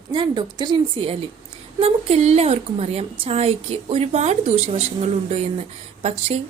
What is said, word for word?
ഞാൻ ഡോക്ടർ ഇൻസി അലി. നമുക്കെല്ലാവർക്കും അറിയാം ചായക്ക് ഒരുപാട് ദൂഷ്യവശങ്ങളുണ്ട് എന്ന്. പക്ഷേ